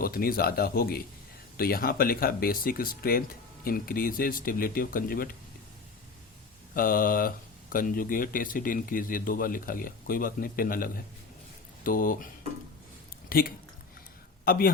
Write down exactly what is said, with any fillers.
उतनी ज़्यादा होगी। तो यहाँ पर लिखा basic strength increases stability of conjugate conjugate acid increase, ये दो बार लिखा गया, कोई बात नहीं, पेन अलग है। तो ठीक, अब यहाँ